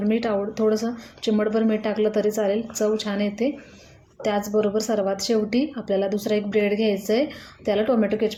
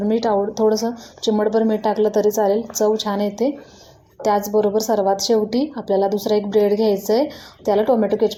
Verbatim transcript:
मीठ आवड थोडंसं चिमटभर मीठ टाकलं तरी चालेल, चव छान येते. त्याचबरोबर सर्वात शेवटी आपल्याला दुसरा एक ब्रेड घ्यायचं आहे, त्याला टोमॅटो केचप